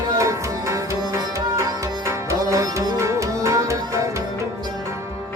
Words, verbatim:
(no speech)